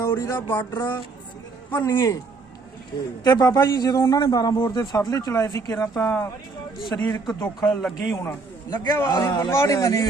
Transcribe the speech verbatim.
ਉਰੀ ਦਾ ਬਾਰਡਰ ਭੰਨੀਏ ਤੇ ਬਾਬਾ ਜੀ ਜਦੋਂ ਉਹਨਾਂ ਨੇ ਬਾਰਾਂ ਬੋਰ ਦੇ ਸਰਲੇ ਚਲਾਏ ਸੀ ਕਿਰਾਂ ਤਾਂ ਸਰੀਰਕ ਦੁੱਖ ਲੱਗੇ ਹੀ ਹੋਣਾ ਲੱਗਿਆ ਵਾ ਅਸੀਂ ਪਰਵਾਹ ਨਹੀਂ ਮੰਨੀ